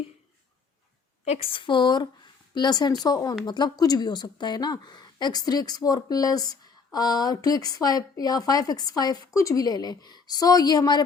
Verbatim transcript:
X four plus and so on, मतलब कुछ भी हो सकता है ना, x three x four plus two x five या फाइव एक्स फाइव कुछ भी ले लें। सो so, ये हमारे